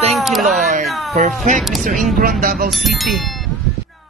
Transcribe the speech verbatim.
Thank you, Lord. Perfect, Mister Ingram, Davao City.